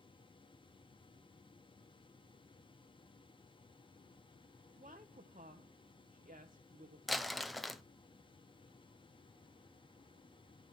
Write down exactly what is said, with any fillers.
Why, Papa? She asked with a